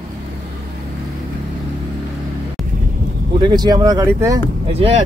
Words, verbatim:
উঠে গেছি আমরা গাড়িতে, এই যে